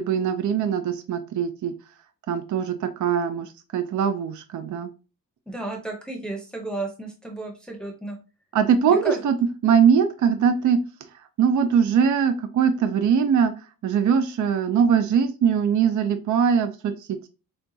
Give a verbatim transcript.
бы и на время надо смотреть, и там тоже такая, можно сказать, ловушка, да. Да, так и есть, согласна с тобой абсолютно. А ты Мне помнишь кажется. тот момент, когда ты, ну, вот уже какое-то время живешь, э, новой жизнью, не залипая в соцсети?